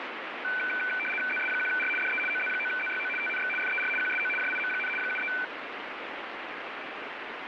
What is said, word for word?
(no speech)